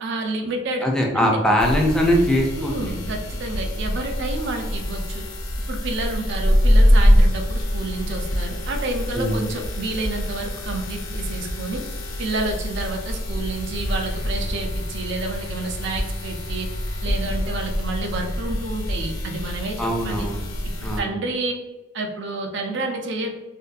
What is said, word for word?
ఆ లిమిటెడ్ అదే. ఆ అంటే బ్యాలెన్స్ అనేది హ్మ్. చేసుకోవచ్చు. ఖచ్చితంగా. ఎవరి టైం వాళ్ళకివ్వచ్చు. ఇప్పుడు పిల్లలుంటారు. పిల్లలు సాయంత్రం టప్పుడు స్కూలు నుంచొస్తారు. ఆ టైం కల్లా హ్మ్. కొంచెం వీలైనంత వరకు కంప్లీట్ చేసేసుకొని, పిల్లలొచ్చిన తర్వాత స్కూలు నుంచి వాళ్ళకి బ్రష్ చేపిచ్చి, లేదా వాళ్ళకేమైనా స్నాక్స్ పెట్టి, లేదు అంటే వాళ్ళకి మళ్ళీ వర్కులుంటూ ఉంటాయి. అది మనమే చెప్పాలి. అవునవును. ఇప్పుడు ఆ! తండ్రి ఇప్పుడు తండ్రి అన్ని చెయ్య